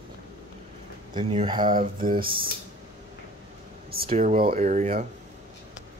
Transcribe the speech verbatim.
Then you have this stairwell area.